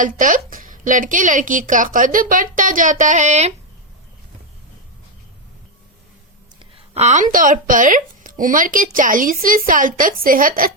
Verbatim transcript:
साल तक लड़के लड़की का कद बढ़ता जाता है। आमतौर पर उम्र के चालीसवें साल तक सेहत